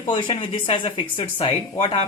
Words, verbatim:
position with this as a fixed side, what happens?